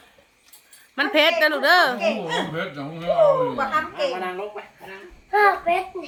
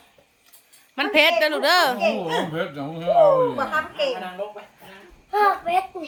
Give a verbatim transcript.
มันเผ็ดนะลูกเด้อมันเผ็ดอย่างนี้เอาอยู่มานั่งลงไปนั่งเผ็ด